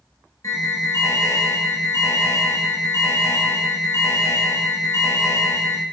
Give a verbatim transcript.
(no speech)